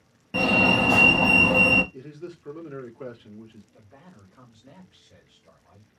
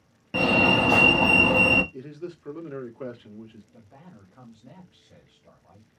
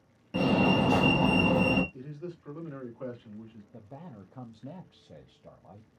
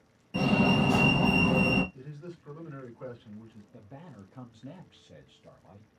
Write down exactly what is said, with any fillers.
It is this preliminary question, which is... The banner comes next, says Starlight.